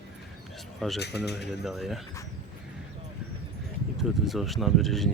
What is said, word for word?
Jest parze, panowie, dalej. I tu wzdłuż nabieżni